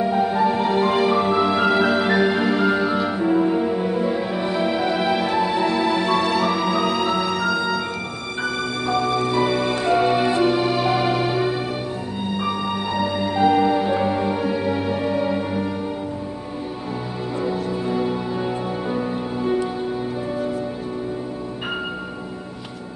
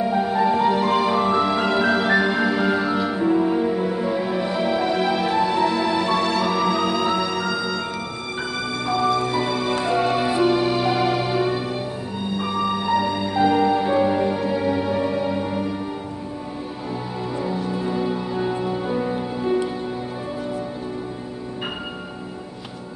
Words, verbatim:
(no speech)